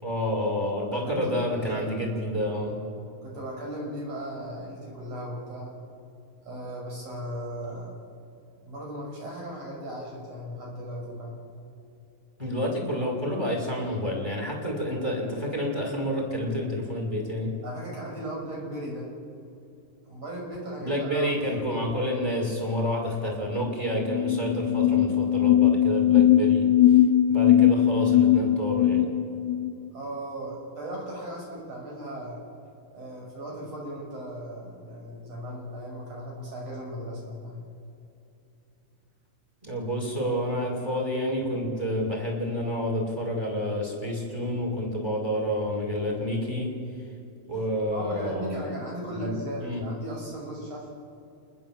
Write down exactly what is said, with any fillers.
اه البقرة ده كان عند جدي ده اه. كنت بكلم بيه بقى عيلتي كلها وبتاع. آه بس آه برضه ما فيش اي حاجه من الحاجات دي عاشت يعني لحد دلوقتي، فاهم. دلوقتي كله كله بقى يستعمل موبايل، يعني حتى انت انت انت فاكر امتى اخر مرة اتكلمت من تليفون البيت يعني؟ انا فاكر كان عندي اللي هو بلاك بيري ده، موبايل البيت انا جايب بلاك بيري اراوند. كان كو- مع كل الناس ومرة واحدة اختفى. نوكيا كان مسيطر فترة من الفترات، بعد كده البلاك بيري، بعد كده خلاص الاتنين طاروا يعني. اه انت ايه اكتر حاجه اصلا كنت بتعملها آه في الوقت الفاضي وانت يعني زمان ايام ما كان عندك مثلا اجازه من المدرسه ولا حاجه؟ بص هو انا قاعد فاضي يعني كنت بحب ان انا اقعد اتفرج على سبيس تون، وكنت بقعد اقرا مجلات ميكي و اه مجلات ميكي، انا كان عندي كل م- الاجزاء، كان م. عندي اصلا نسخه شفره.